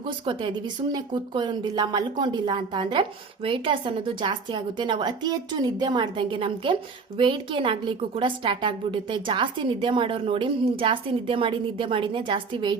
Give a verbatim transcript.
ಕುಗ್ಗಿಸ್ಕೊತಾ ಇದ್ದೀವಿ, ಸುಮ್ಮನೆ ಕೂತ್ಕೊಂಡಿಲ್ಲ ಮಲ್ಕೊಂಡಿಲ್ಲ ಅಂತ ಅಂದರೆ ವೆಯ್ಟ್ ಲಾಸ್ ಅನ್ನೋದು ಜಾಸ್ತಿ ಆಗುತ್ತೆ. ನಾವು ಅತಿ ಹೆಚ್ಚು ನಿದ್ದೆ ಮಾಡ್ದಂಗೆ ನಮಗೆ ವೆಯ್ಟ್ ಗೇನ್ ಆಗಲಿಕ್ಕೂ ಕೂಡ ಸ್ಟಾರ್ಟ್ ಆಗಿಬಿಡುತ್ತೆ. ಜಾಸ್ತಿ ನಿದ್ದೆ ಮಾಡೋರು ನೋಡಿ, ಜಾಸ್ತಿ ನಿದ್ದೆ ಮಾಡಿ ನಿದ್ದೆ ಮಾಡಿನೇ ಜಾಸ್ತಿ ವೆಯ್ಟ್